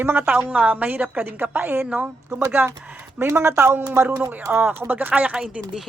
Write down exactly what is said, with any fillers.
May mga taong uh, mahirap ka din kapain, no? Kumbaga, may mga taong marunong, uh, kumbaga kaya kaintindihin.